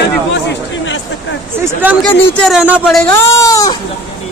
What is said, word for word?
System के नीचे रहना पड़ेगा।